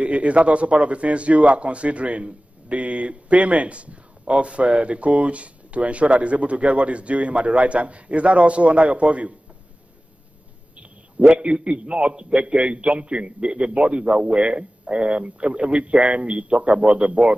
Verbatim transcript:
Is that also part of the things you are considering? The payment of uh, the coach to ensure that he's able to get what is due him at the right time. Is that also under your purview? Well, it, it's not, but uh, it's something. The, the board is aware. Um, every time you talk about the board,